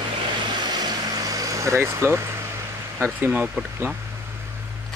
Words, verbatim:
Rice floor, அரிசி மாவு போட்டுக்கலாம்.